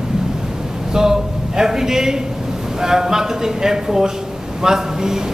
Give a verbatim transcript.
So every day, uh, marketing approach must be